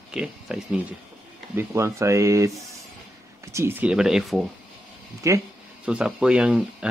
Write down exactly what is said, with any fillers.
Okay, saiz ni je. Lebih kurang saiz kecil sikit daripada A four. Okay, so siapa yang